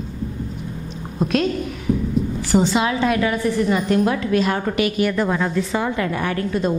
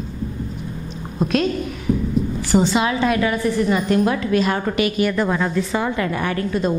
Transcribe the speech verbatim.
Okay. So salt hydrolysis is nothing but we have to take here the one of the salt and adding to the